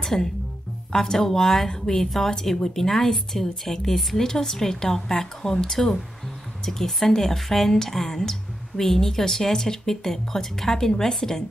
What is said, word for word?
button. After a while, we thought it would be nice to take this little stray dog back home too, to give Sunday a friend, and we negotiated with the Portakabin resident